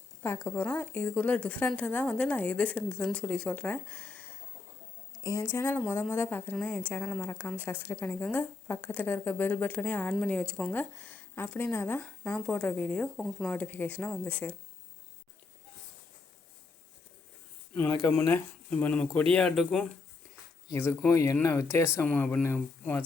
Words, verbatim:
பார்க்க போகிறோம். இதுக்குள்ள டிஃப்ரெண்ட்டு தான் வந்து நான் எது செஞ்சதுன்னு சொல்லி சொல்கிறேன். என் சேனலை முத முத பார்க்குறேன்னா என் சேனலை மறக்காமல் சப்ஸ்கிரைப் பண்ணிக்கோங்க. பக்கத்தில் இருக்க பெல் பட்டனையும் ஆன் பண்ணி வச்சுக்கோங்க. அப்படின்னா தான் நான் போடுற வீடியோ உங்களுக்கு நோட்டிஃபிகேஷனாக வந்து சேரும். வணக்கம். முன்னே இப்போ நம்ம கொடியாட்டுக்கும் இதுக்கும் என்ன வித்தியாசம் அப்படின்னு